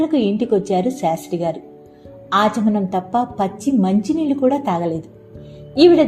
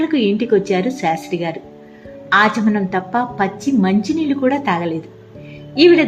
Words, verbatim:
ఇంటికొచ్చారు శాస్త్రి గారు. ఆచమనం తప్ప పచ్చి మంచినీళ్లు కూడా తాగలేదు. ఈవిడ